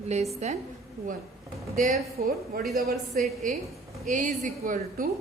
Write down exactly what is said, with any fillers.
less than one. Therefore, what is our set A? A is equal to